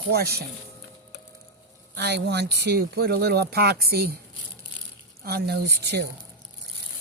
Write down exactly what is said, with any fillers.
portion. I want to put a little epoxy on those two.